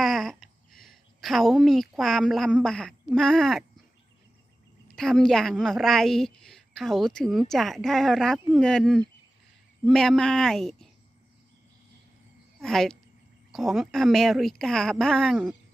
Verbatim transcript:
เขามีความลำบากมากทำอย่างไรเขาถึงจะได้รับเงินแม่ไม้ของอเมริกาบ้าง